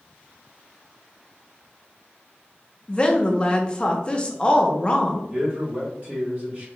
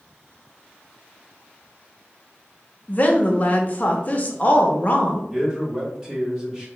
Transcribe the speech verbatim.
Then the lad thought this all wrong. Deirdre wept tears as she